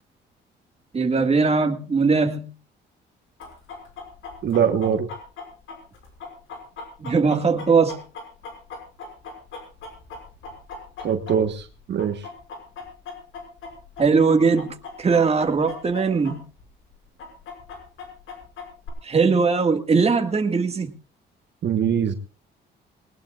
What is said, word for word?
يبقى بيلعب مدافع. لا برضه. يبقى خط وسط. خط وسط ماشي. حلو جدا، كده انا قربت منه. حلو قوي. اللاعب ده انجليزي. انجليزي.